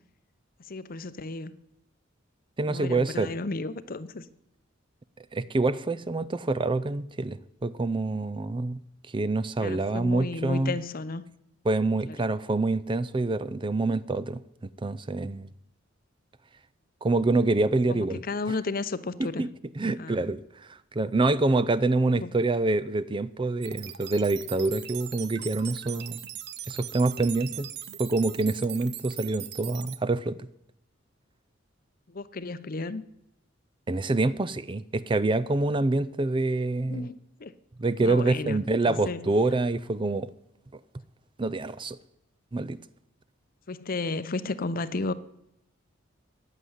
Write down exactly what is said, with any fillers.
Así que por eso te digo, Sí, no, no sí era puede un ser. verdadero amigo entonces. Es que igual fue ese momento fue raro acá en Chile. Fue como que no se Claro, fue hablaba muy, muy mucho. tenso, ¿no? Fue muy, Claro. claro, fue muy intenso y de, de un momento a otro. Entonces, como que uno quería pelear Como que igual. cada uno tenía su postura. Ah, Claro, claro. No, y como acá tenemos una como- historia de, de tiempo, de, desde la dictadura que hubo, como que quedaron esos, esos temas pendientes. Fue como que en ese momento salieron todos a, a reflote. ¿vos querías pelear? En ese tiempo sí, es que había como un ambiente de, de Ah, querer bueno, defender la entonces postura y fue como, no tenía razón, maldito. fuiste, fuiste combativo.